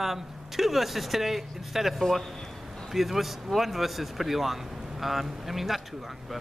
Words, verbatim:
Um, two verses today instead of four, because one verse is pretty long. Um, I mean, not too long, but...